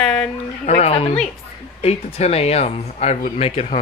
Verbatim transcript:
And he wakes Around up and leaves. eight to ten A M I would make it home.